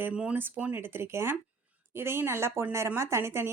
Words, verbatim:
மூணு ஸ்பூன் எடுத்திருக்கேன். இதையும் நல்லா பொன்னிறமாக தனித்தனியாக